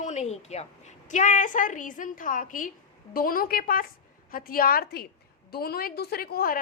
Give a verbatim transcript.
क्यों नहीं किया? क्या ऐसा रीज़न था कि दोनों के पास हथियार थे, दोनों एक दूसरे को हरा